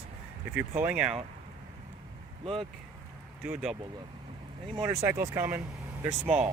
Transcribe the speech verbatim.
If you're pulling out, look, do a double look. Any motorcycles coming? They're small.